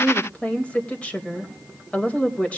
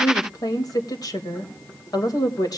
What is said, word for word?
tea with plain sifted sugar, a little of which